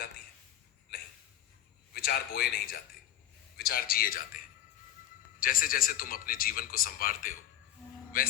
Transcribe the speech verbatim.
जाती है? नहीं, विचार बोए नहीं जाते, विचार जिए जाते हैं। जैसे जैसे तुम अपने जीवन को संवारते हो वैसे